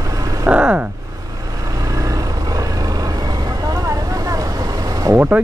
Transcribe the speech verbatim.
ആ ഓട്ടോ